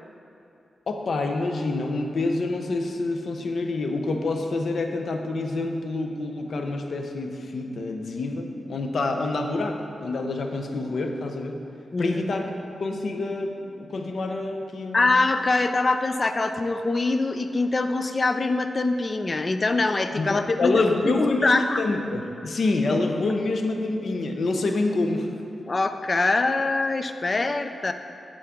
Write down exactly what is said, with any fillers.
Opa, imagina, um peso eu não sei se funcionaria. O que eu posso fazer é tentar, por exemplo, colocar uma espécie de fita adesiva onde, tá, onde há buraco, onde ela já conseguiu roer, estás a ver? Para evitar que consiga continuar aqui. Ah, ok, eu estava a pensar que ela tinha ruído e que então conseguia abrir uma tampinha. Então não, é tipo, ela pegou ela roeu um buraco. Sim, ela roeu mesmo a tampinha, não sei bem como. Ok, esperta.